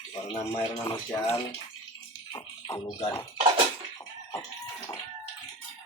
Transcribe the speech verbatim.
Parang na mayroon naman siyang tulugan.